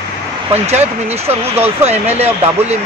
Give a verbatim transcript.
Panchayat minister, who is also M L A of Daboli.